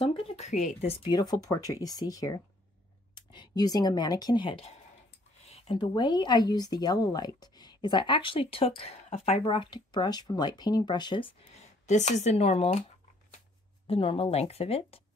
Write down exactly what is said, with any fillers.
So I'm going to create this beautiful portrait you see here using a mannequin head. And the way I use the yellow light is I actually took a fiber optic brush from Light Painting Brushes. This is the normal, the normal length of it.